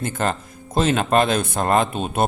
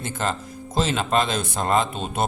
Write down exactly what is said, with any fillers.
koji napadaju salatu u